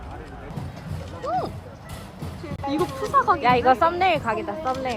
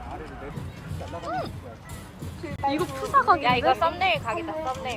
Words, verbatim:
음! 이거 푸사 가게인데? 야, 이거 썸네일 각이다, 썸네일.